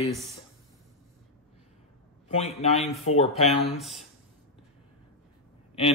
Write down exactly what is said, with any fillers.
is zero point nine four pounds.